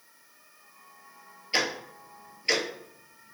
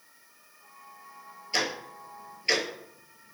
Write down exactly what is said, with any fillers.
(no speech)